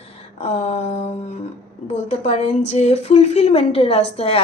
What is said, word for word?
বলতে পারেন যে ফুলফিলমেন্টের রাস্তায়